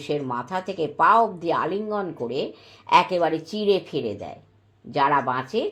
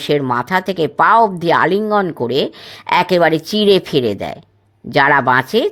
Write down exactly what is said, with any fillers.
মানুষের মাথা থেকে পা অবধি আলিঙ্গন করে একেবারে চিড়ে ফেলে দেয়। যারা বাঁচে